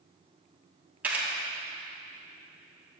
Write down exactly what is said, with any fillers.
(no speech)